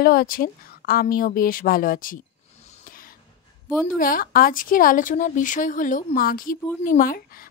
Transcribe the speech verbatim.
ভালো আছেন, আমিও বেশ ভালো আছি। বন্ধুরা, আজকের আলোচনার বিষয় হলো মাঘী পূর্ণিমার